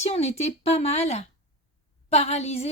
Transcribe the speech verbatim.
si on était pas mal paralysé